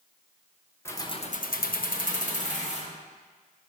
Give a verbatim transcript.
(no speech)